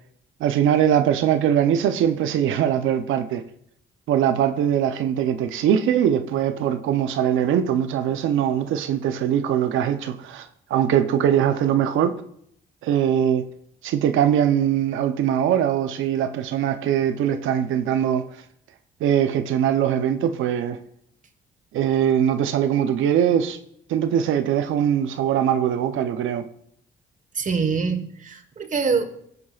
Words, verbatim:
al final la persona que organiza siempre se lleva la peor parte, por la parte de la gente que te exige y después por cómo sale el evento. Muchas veces no, no te sientes feliz con lo que has hecho, aunque tú querías hacerlo mejor. eh, si te cambian a última hora o si las personas que tú le estás intentando eh, gestionar los eventos, pues eh, no te sale como tú quieres, siempre te, se- te deja un sabor amargo de boca, yo creo. Sí, porque